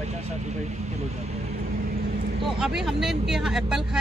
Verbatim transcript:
पचास साठ रुपए किलो जाता है। तो अभी हमने इनके यहाँ एप्पल खाए।